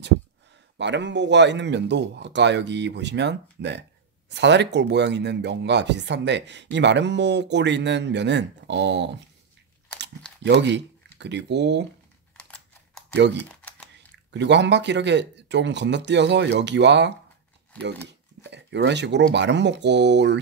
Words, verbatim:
그쵸? 마름모가 있는 면도 아까 여기 보시면 네 사다리꼴 모양이 있는 면과 비슷한데, 이 마름모 꼴이 있는 면은 어 여기 그리고 여기 그리고 한 바퀴 이렇게 좀 건너뛰어서 여기와 여기 네, 이런 식으로 마름모 꼴